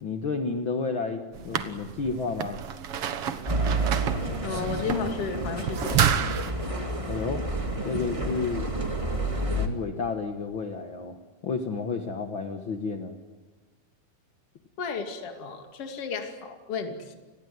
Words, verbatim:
你对您的未来有什么计划吗？呃，我计划是环游世界。哎呦，这个是很伟大的一个未来哦。为什么会想要环游世界呢？为什么？这是一个好问题。